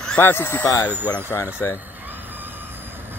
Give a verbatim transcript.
five sixty-five is what I'm trying to say.